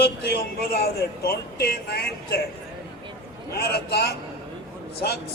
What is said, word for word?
இருபத்தி ஒன்பதாவது twenty ninth marathon chuck